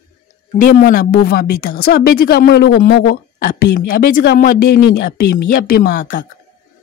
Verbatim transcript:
de mona bovan betaka so abetika mo eloko moko apemi abetika mo de nini apemi ya pema kaka